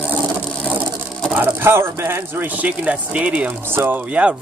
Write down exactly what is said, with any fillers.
A lot of power, man. It's already shaking that stadium. So yeah.